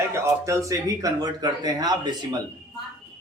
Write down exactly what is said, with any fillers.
कि ऑक्टल से भी कन्वर्ट करते हैं आप डेसिमल में।